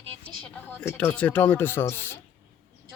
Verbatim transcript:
দিয়েছি সেটা হচ্ছে এটা হচ্ছে টমেটো সস।